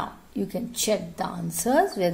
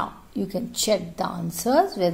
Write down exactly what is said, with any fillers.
You can check the answers with